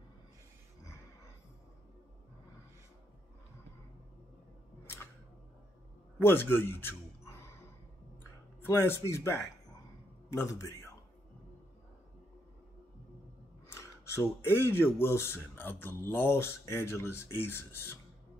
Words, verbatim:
What's good, YouTube? Flan Speaks back. Another video. So A'ja Wilson of the Los Angeles Aces